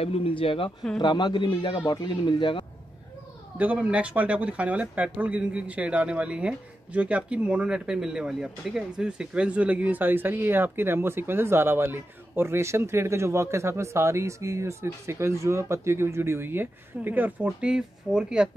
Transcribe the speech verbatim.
Blue मिल जाएगा, Rama green मिल जाएगा, bottle green मिल जाएगा। देखो मैम नेक्स्ट क्वालिटी आपको दिखाने वाले पेट्रोल ग्रीन की शेड आने वाली है, जो कि आपकी मोनोनेट पे मिलने वाली है आपको, ठीक है। इसमें जो सीक्वेंस जो लगी हुई सारी सारी ये आपकी रेम्बो सीक्वेंस है ज़ारा वाली, और रेशम थ्रेड के जो वर्क के साथ में सारी इसकी सीक्वेंस जो है पत्तियों की जुड़ी हुई है, ठीक है। और फोर्टी फोर की